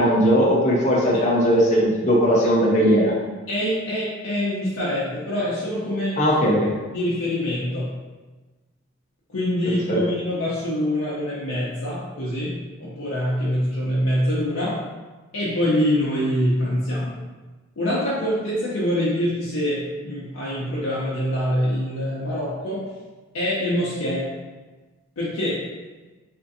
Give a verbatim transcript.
Angelo o per forza Angelo deve essere dopo la seconda preghiera? Ah, ok, ok, Quindi più o perfetto. meno verso l'una, l'una e mezza, così, oppure anche mezzogiorno e mezza, l'una, e poi lì noi pranziamo. Un'altra accortezza che vorrei dirti se mh, hai in programma di andare in eh, Marocco è le moschee, perché